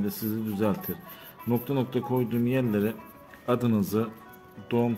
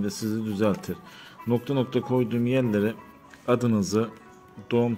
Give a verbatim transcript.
ve sizi düzeltir. Nokta nokta koyduğum yerlere adınızı, doğum